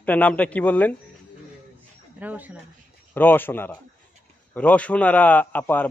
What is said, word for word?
আপনার নামটা কি বললেন? রওশনারা। রওশনারা রওশনারা আপার